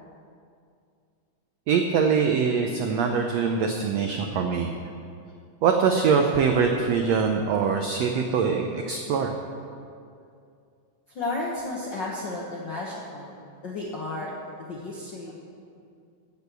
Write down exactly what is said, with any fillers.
Italy is another dream destination for me. What was your favorite region or city to e- explore? Florence was absolutely magical. The art, the history,